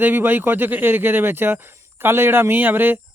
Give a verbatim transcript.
ਦੇ ਵੀ ਬਾਈ ਕੁਝ ਏਰੀਏ ਦੇ ਵਿੱਚ ਕੱਲ੍ਹ ਜਿਹੜਾ ਮੀਂਹ ਆ ਵੀਰੇ